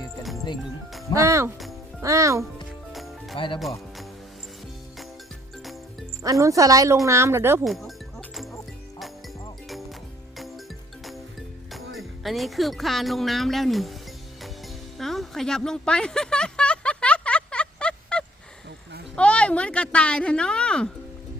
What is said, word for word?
จะดูเด้งดึงอ้าวอ้าวไปแล้วบ่อันนู้นสไลด์ลงน้ำแล้วเด้อผูกอันนี้คืบคานลงน้ำแล้วนี่เอ้าขยับลงไปโอ้ยเหมือนกระต่ายแท้เนาะ